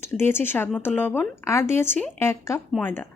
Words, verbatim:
দিয়েছি স্বাদ মতো লবণ আর দিয়েছি এক কাপ ময়দা।